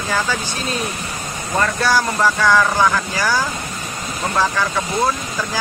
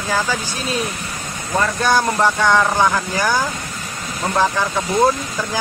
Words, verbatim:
Ternyata di sini warga membakar lahannya, membakar kebun, ternyata